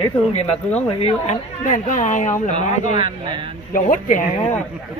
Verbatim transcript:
Dễ thương vậy mà cứ nói người yêu anh, mấy anh có ai không làm ai cho anh nè, dầu hút chè.